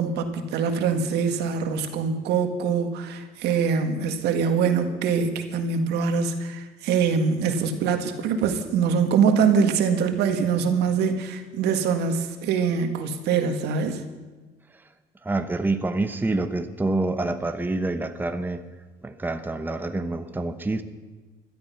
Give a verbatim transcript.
papita a la francesa, arroz con coco. Eh, estaría bueno que, que también probaras eh, estos platos porque pues no son como tan del centro del país, sino son más de, de zonas eh, costeras, ¿sabes? Ah, qué rico. A mí sí, lo que es todo a la parrilla y la carne me encanta. La verdad que me gusta muchísimo.